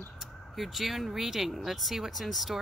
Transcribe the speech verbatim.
your June reading. Let's see what's in store.